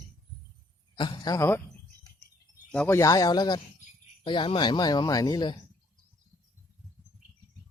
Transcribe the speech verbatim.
อ่ะช่างเขาเราก็ย้ายเอาแล้วกันก็ย้ายหมายใหม่มาหมายนี้เลย